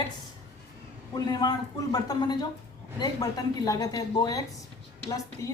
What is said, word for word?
x कुल निर्माण कुल बर्तन बने जो, एक बर्तन की लागत है दो एक्स प्लस तीन